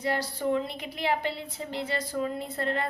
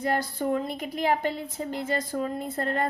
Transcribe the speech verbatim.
બે હજાર સોળની કેટલી આપેલી છે? બે હજાર સોળની સરેરાશ